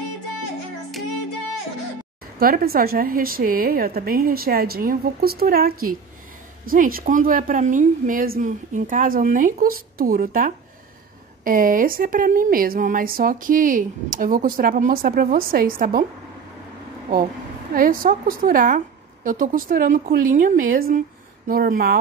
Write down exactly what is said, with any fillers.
Agora, pessoal, já recheei, ó, tá bem recheadinho. Vou costurar aqui. Gente, quando é pra mim mesmo em casa, eu nem costuro, tá? É, esse é pra mim mesmo, mas só que eu vou costurar pra mostrar pra vocês, tá bom? Ó, aí é só costurar. Eu tô costurando com linha mesmo, normal.